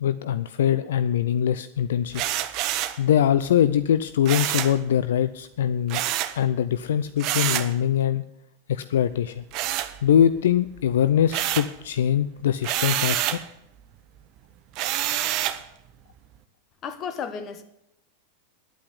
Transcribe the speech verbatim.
with unfair and meaningless internship. They also educate students about their rights and and the difference between learning and exploitation. Do you think awareness could change the system faster? Of course, awareness